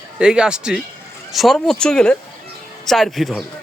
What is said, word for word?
এই গাছটি সর্বোচ্চ গেলে চার ফিট হবে।